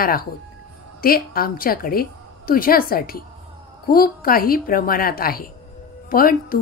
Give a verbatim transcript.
आहोत ते आमच्याकडे तुझ्यासाठी खूप काही प्रमाणात आहे, पण तू